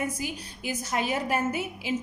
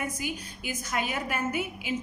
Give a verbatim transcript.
is higher than the